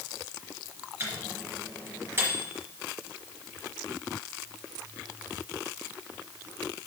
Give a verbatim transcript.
(no speech)